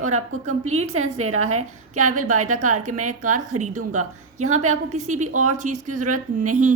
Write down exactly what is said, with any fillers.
और आपको complete sense they रहा है कि I will by the car, कि मैं कार ख़रीदूँगा। यहाँ पे आपको किसी भी और चीज़ की ज़रूरत नहीं